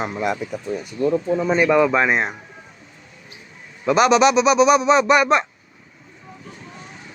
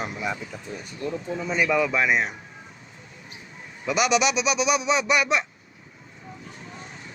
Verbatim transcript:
Malapit na po yan. Siguro po naman ay bababa na yan. Baba, baba, baba, baba, baba, baba.